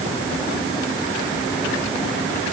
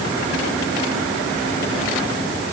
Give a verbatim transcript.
(no speech)